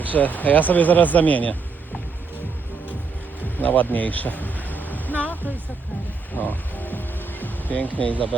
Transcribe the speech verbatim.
A ja sobie zaraz zamienię na ładniejsze. No, to jest okej. O, pięknie, Izabela.